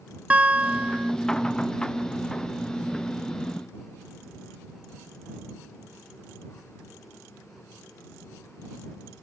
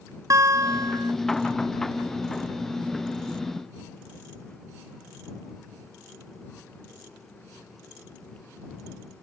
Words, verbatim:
(no speech)